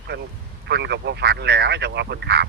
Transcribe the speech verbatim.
เพิ่นเพิ่นกับบ่ฝันแล้วแต่ว่าเพิ่นถาม